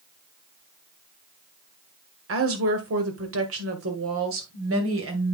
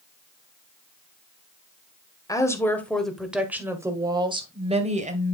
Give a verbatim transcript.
As were for the protection of the walls many and